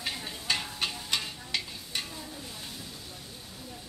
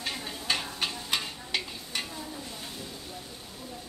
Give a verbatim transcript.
(no speech)